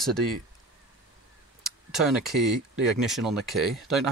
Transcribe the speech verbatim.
to the turn the key, the ignition on the key. Don't